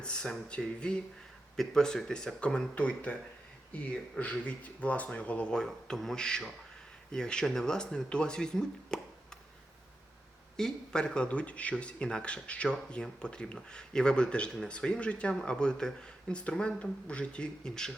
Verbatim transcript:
Сем Ті Ві. Підписуйтеся, коментуйте і живіть власною головою, тому що якщо не власною, то вас візьмуть і перекладуть щось інакше, що їм потрібно. І ви будете жити не своїм життям, а будете інструментом в житті інших.